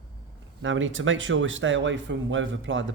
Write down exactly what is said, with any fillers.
Now we need to make sure we stay away from where we've applied the